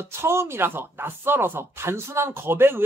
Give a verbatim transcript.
처음이라서 낯설어서 단순한 겁에 의해